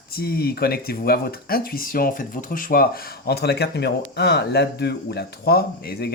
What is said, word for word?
Connectez-vous à votre intuition, faites votre choix entre la carte numéro un, la deux ou la trois, mais également